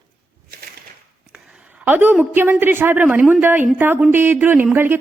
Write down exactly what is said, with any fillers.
ಅದು ಮುಖ್ಯಮಂತ್ರಿ ಸಾಹೇಬ್ರ ಮನೆ ಮುಂದೆ ಇಂಥ ಗುಂಡಿ ಇದ್ರು ನಿಮ್ಗಳಿಗೆ